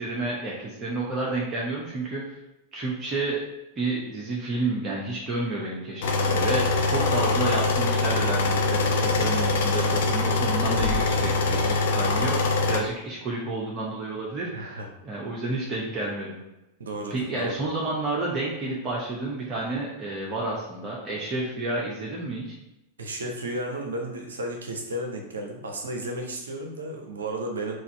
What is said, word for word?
Kesitlerime ya kesitlerine o kadar denk gelmiyorum çünkü Türkçe bir dizi, film yani hiç dönmüyor benim keşfetimde ve çok fazla yaptığım işlerle alakalı. Tasarım olsun, dekorasyon olsun bunlarla ilgili sürekli keşfetip kaynıyor. Birazcık işkolik olduğundan dolayı olabilir. Eee, o yüzden hiç denk gelmedim. Doğru, Peki, yani, doğru. son zamanlarda denk gelip başladığım bir tane, eee, var aslında. Eşref Rüya izledin mi hiç? Eşref Rüya'nın ben de sadece kesitlerine denk geldim. Aslında izlemek istiyorum da bu arada benim